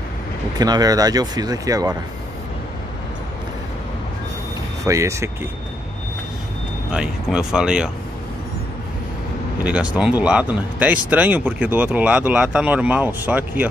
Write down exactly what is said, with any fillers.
O que na verdade eu fiz aqui agora foi esse aqui. Aí, como eu falei, ó, ele gastou um do lado, né? Até estranho, porque do outro lado lá tá normal. Só aqui, ó,